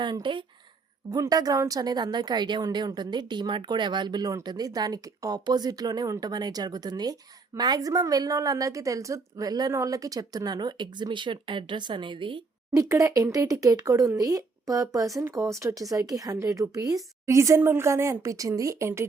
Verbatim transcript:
అంటే గుంట గ్రౌండ్స్ అనేది అందరికీ ఐడియా ఉండే ఉంటుంది. డీమార్ట్ కూడా అవైలబుల్లో ఉంటుంది. దానికి ఆపోజిట్లోనే ఉండటం అనేది జరుగుతుంది. మ్యాక్సిమం వెళ్ళిన వాళ్ళందరికీ తెలుసు, వెళ్ళని వాళ్ళకి చెప్తున్నాను ఎగ్జిబిషన్ అడ్రస్ అనేది. ఇక్కడ ఎంట్రీ టికెట్ కూడా ఉంది. పర్ పర్సన్ కాస్ట్ వచ్చేసరికి హండ్రెడ్ రూపీస్ రీజనబుల్ గానే అనిపించింది. ఎంట్రీ